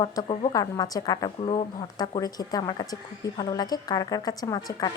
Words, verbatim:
ভর্তা করব, কারণ মাছের কাঁটাগুলো ভর্তা করে খেতে আমার কাছে খুবই ভালো লাগে। কার কার কাছে মাছের কাঁটা